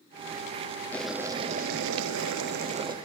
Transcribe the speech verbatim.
(no speech)